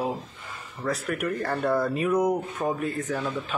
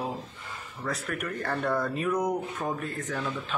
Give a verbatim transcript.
respiratory, and uh, neuro probably is another